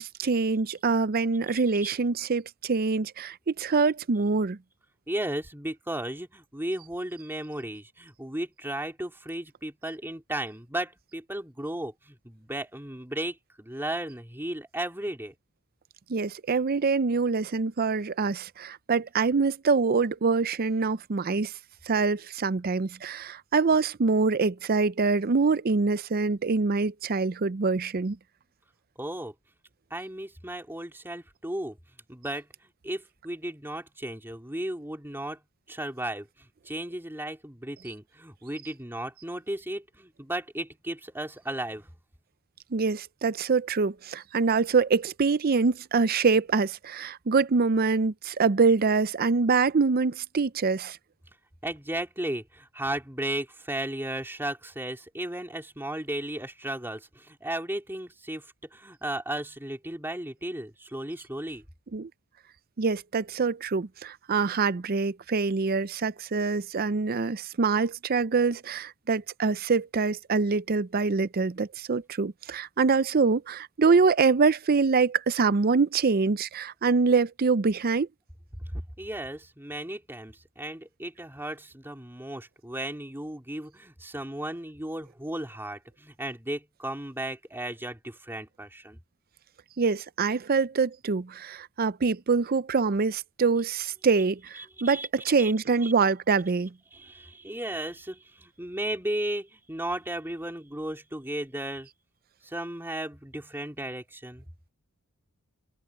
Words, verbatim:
change, uh, when relationships change, it hurts more. Yes, because we hold memories. We try to freeze people in time, but people grow, ba- mm, break, learn, heal every day. Yes, every day new lesson for us. But I miss the old version of myself sometimes. I was more excited, more innocent in my childhood version. Oh, I miss my old self too. But if we did not change, we would not survive. Change is like breathing. We did not notice it, but it keeps us alive. Yes, that's so true. And also, experience uh, shape us. Good moments uh, build us, and bad moments teach us. Exactly. Heartbreak, failure, success, even a small daily struggles. Everything shift uh, us little by little, slowly, slowly. Yes, that's so true. Uh, heartbreak, failure, success, and uh, small struggles that uh, shift us a little by little. That's so true. And also, do you ever feel like someone changed and left you behind? Yes, many times, and it hurts the most when you give someone your whole heart and they come back as a different person. Yes, I felt it too. Uh, people who promised to stay but changed and walked away. Yes, maybe not everyone grows together, some have different direction.